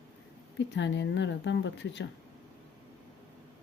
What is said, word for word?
Bir tanenin aradan batacağım.